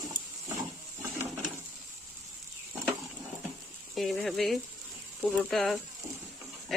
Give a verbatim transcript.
এইভাবে পুরোটা